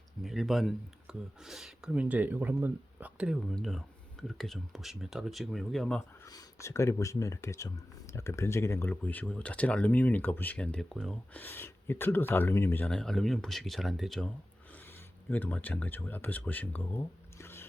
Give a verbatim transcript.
일반 그 그러면 이제 이걸 한번 확대해 보면요, 이렇게 좀 보시면 따로 찍으면 여기 아마 색깔이 보시면 이렇게 좀 약간 변색이 된 걸로 보이시고요. 자체는 알루미늄이니까 부식이 안 됐고요. 이 틀도 다 알루미늄이잖아요. 알루미늄 부식이 잘 안 되죠. 여기도 마찬가지고 앞에서 보신 거고,